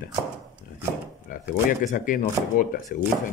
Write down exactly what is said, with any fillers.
La cebolla que saqué no se bota, se usa